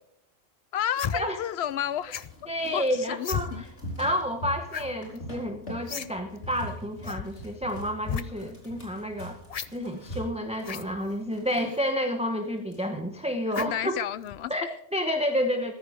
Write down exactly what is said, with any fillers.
啊，还有这种吗？我对，然后然后我发现就是很多就是胆子大的，平常就是像我妈妈就是经常那个是很凶的那种，然后就是在在那个方面就比较很脆弱，很胆小是吗？对对对对对对。